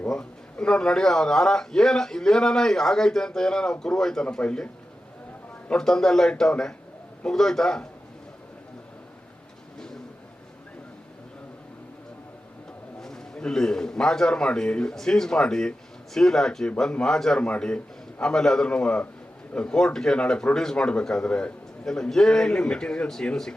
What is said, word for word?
ನೋಡಿ ನಡಿ ಆರ ಏನ ಇಲ್ಲಿ ಏನಾನ ಈಗ ಆಗೈತೆ ಅಂತ ಏನಾನ ಕುರುವಾಯ್ತಾನಪ್ಪ ಇಲ್ಲಿ ನೋಡಿ ತಂದೆ ಎಲ್ಲ ಇಟ್ಟವನೆ ಮುಗ್ದೋಯ್ತಾ ಇಲ್ಲಿ ಮಾಜಾರ್ ಮಾಡಿ ಸೀಸ್ ಮಾಡಿ ಸೀಲ್ ಹಾಕಿ ಬಂದು ಮಾಜಾರ್ ಮಾಡಿ ಆಮೇಲೆ ಅದನ್ನು ಕೋರ್ಟ್ಗೆ ನಾಳೆ ಪ್ರೊಡ್ಯೂಸ್ ಮಾಡಬೇಕಾದ್ರೆ ಎಲ್ಲ ಏನು ಮೆಟೀರಿಯಲ್ಸ್ ಏನು